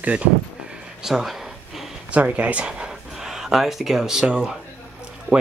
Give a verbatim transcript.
Good. So, sorry guys. I have to go, so...